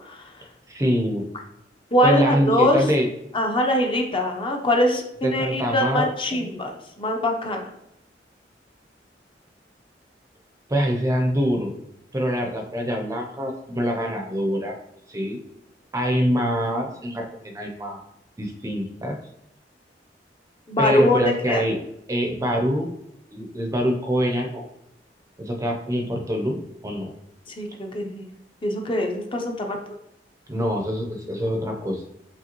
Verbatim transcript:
Sí, ¿Cuál pues de las las islitas dos? de, Ajá, las islitas, ajá. ¿Cuáles de tienen Santa islas más Marta, chimbas, más bacanas? pues ahí se dan duro, pero la verdad, Playa Blanca es como la ganadora, ¿sí? Hay más, en Cartagena hay más distintas, ¿Barú pero pues dónde las que queda? hay, eh, Barú, es Barú Coveñas, ¿no? Eso queda como por Tolú, ¿o no? Sí, creo que sí. ¿Y eso qué es? ¿Es para Santa Marta? No, eso, es eso es otra cosa.